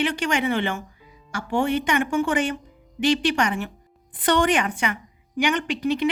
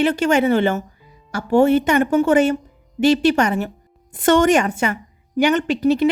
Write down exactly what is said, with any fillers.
ൊക്കെ വരുന്നല്ലോ, അപ്പോൾ ഈ തണുപ്പും കുറയും, ദീപ്തി പറഞ്ഞു. സോറി ആർച്ച, ഞങ്ങൾ പിക്നിക്കിൻ്റെ